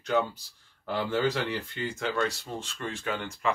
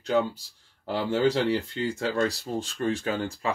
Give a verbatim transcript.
jumps. Um, there is only a few very small screws going into plastic